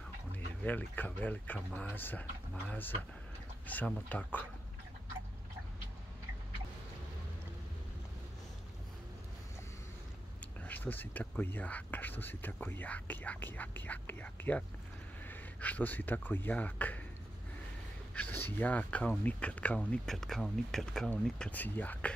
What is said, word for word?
On je velika, velika maza, maza, samo tako. Što si tako jak, što si tako jak, jak, jak, jak, jak, jak. Što si tako jak, što si jak kao nikad, kao nikad, kao nikad, kao nikad si jak.